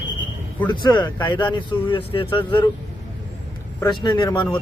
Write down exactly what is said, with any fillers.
पुढचं कायदा आणि सुव्यवस्थेचा जर प्रश्न निर्माण होत